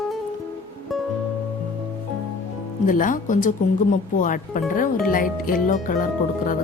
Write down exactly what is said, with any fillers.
இதில் கொஞ்சம் குங்குமப்பூ ஆட் பண்ணுறேன், ஒரு லைட் எல்லோ கலர் கொடுக்குறது.